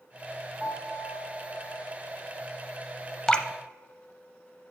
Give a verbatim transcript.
(no speech)